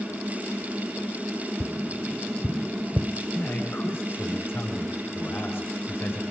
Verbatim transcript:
Yeah, it pushed the town to ask presented